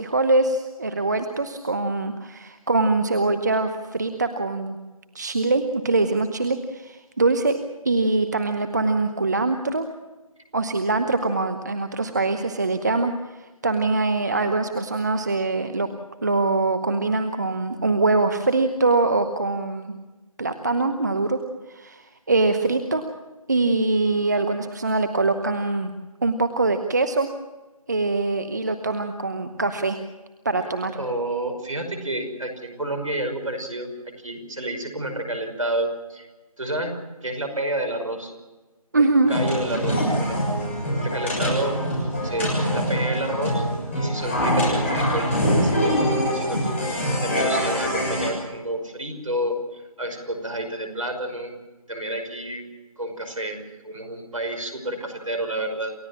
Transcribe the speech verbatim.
frijoles revueltos con, con cebolla frita, con chile, que le decimos chile dulce, y también le ponen culantro o cilantro, como en otros países se le llama. También hay algunas personas eh, lo, lo combinan con un huevo frito o con plátano maduro eh, frito, y algunas personas le colocan un poco de queso eh, y lo toman con café para tomar. Oh, fíjate que aquí en Colombia hay algo parecido. Aquí se le dice como el recalentado. ¿Tú sabes qué es la pega del arroz? Uh-huh. Caldo del arroz. El recalentado se la pega del arroz y se sofría con huevo frito, a veces con tajaditas de plátano. También aquí con café, como un país súper cafetero, la verdad.